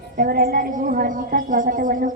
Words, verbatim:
ಅವರೆಲ್ಲರಿಗೂ ಹಾರ್ದಿಕ ಸ್ವಾಗತವನ್ನು